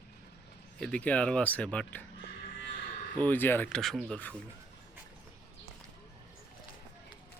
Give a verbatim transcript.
এদিকে আরও আছে, বাট ওই যে আরেকটা সুন্দর ফুল।